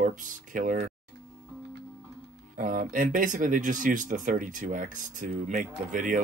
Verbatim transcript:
Corpse Killer. Um, and basically they just used the thirty-two X to make the video